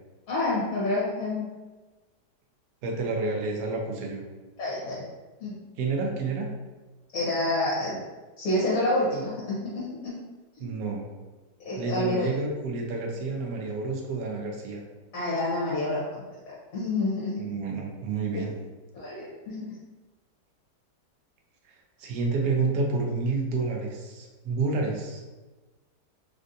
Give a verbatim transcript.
Ah, Andrea, eh, Te, te la regalé, esa la puse yo. está bien, está bien. ¿Quién era? ¿Quién era? Era, sigue siendo la última. No. Eh, Lady olvidé. Noriega, Julieta García, Ana María Orozco, Dana García. Ah, era Ana María Orozco, ¿verdad? Bueno, muy Sí, bien. se me olvidó. Siguiente pregunta por mil dólares. Dólares.